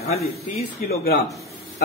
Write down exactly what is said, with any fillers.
हाँ जी, तीस किलोग्राम